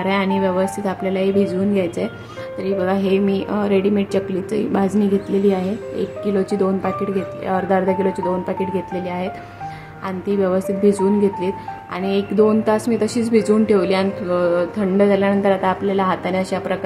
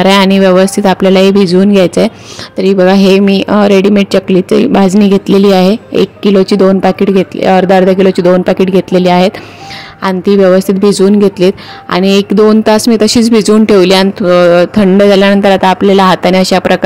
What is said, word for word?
आहे आणि व्यवस्थित आपल्याला हे भिजवून घ्यायचं आहे। तरी बघा हे मी रेडीमेड चकलीची भाजणी घेतलेली आहे। एक किलोची दोन पॅकेट घेतले, अर्धा अर्धा किलोची दोन पॅकेट घेतलेली आहेत आणि ती व्यवस्थित भिजवून घेतलीत आणि एक दोन तास मी तशीच भिजवून ठेवली आणि थंड झाल्यानंतर आता आपल्याला हाताने अशा प्रकारे